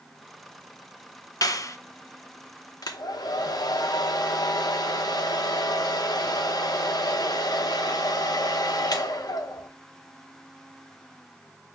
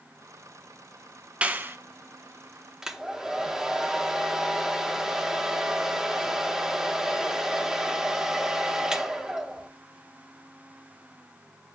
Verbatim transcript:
(no speech)